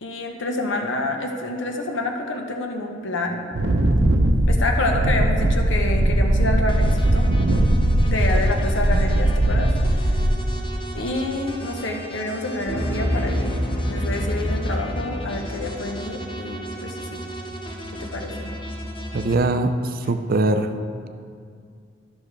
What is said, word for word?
Y entre semana, este, entre esta semana creo que no tengo ningún plan. Me estaba acordando que habíamos dicho que queríamos ir al ramencito de Adelantos a Galerías, ¿te acuerdas? Y no sé, deberíamos de tener un día para ir. Les voy a decir en el trabajo a ver qué día pueden ir y pues sí, ¿qué te parece? Sería súper